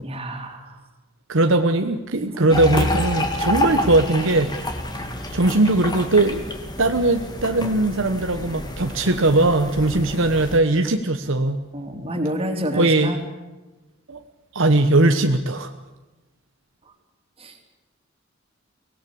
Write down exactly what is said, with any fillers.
야, 그러다 보니, 그- 그러다 보니까 정말 좋았던 게 점심도 그리고 또 다른, 다른 사람들하고 막 겹칠까봐 점심시간을 갖다가 일찍 줬어. 어, 한 열한 시, 열한 시나? 거의, 아니, 열 시부터.